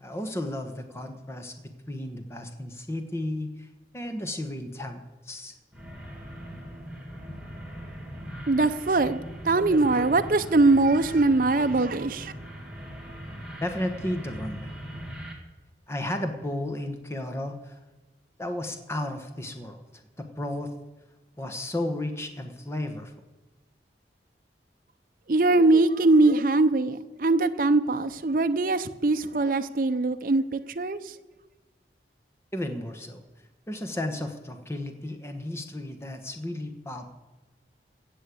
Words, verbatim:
I also love the contrast between the bustling city and the serene temples. The food. Tell me more. What was the most memorable dish? Definitely the ramen. I had a bowl in Kyoto that was out of this world. The broth was so rich and flavorful. You're making me hungry. And the temples, were they as peaceful as they look in pictures? Even more so. There's a sense of tranquility and history that's really powerful.